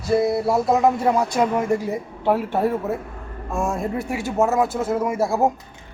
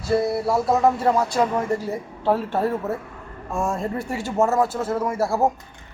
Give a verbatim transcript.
যে লাল কালারটা আমি যেটা মারছিলাম তোমায় দেখলে টালির টালির উপরে হেড মিস্ত্রি কিছু বর্ডার মারছিল সেটা তোমায় দেখাবো।